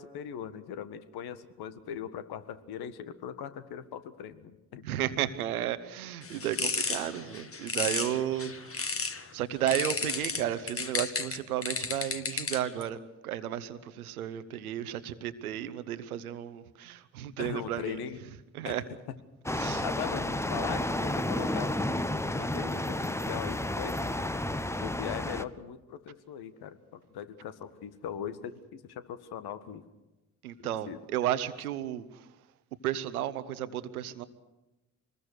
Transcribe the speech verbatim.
superior, né? Geralmente põe, a- põe a superior pra quarta-feira, aí chega toda quarta-feira falta o treino, né? E daí é complicado, pô. E daí eu. Só que daí eu peguei, cara, eu fiz um negócio que você provavelmente vai me julgar agora, ainda mais sendo professor. Eu peguei o ChatGPT e mandei ele fazer um, um treino Um pra mim. training. Agora que você falar, eu vou colocar aqui uma inteligência artificial aqui, mas o O P A é melhor que muito professor aí, cara. Faculdade de Educação Física hoje tá difícil achar profissional que Então, precisa. eu acho que o, o personal, uma coisa boa do personal